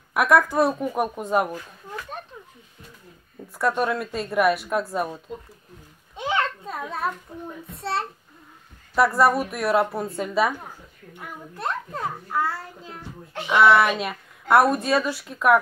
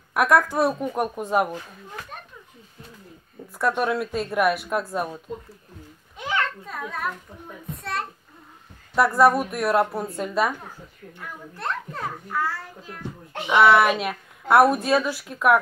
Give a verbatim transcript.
А как твою куколку зовут? С которыми ты играешь, как зовут? Это Рапунцель. Так зовут ее Рапунцель, да? А вот это Аня. Аня. А у дедушки как?